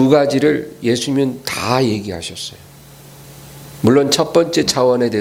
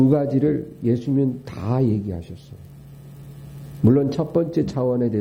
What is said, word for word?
두 가지를 예수님은 다 얘기하셨어요. 물론 첫 번째 차원에 대해서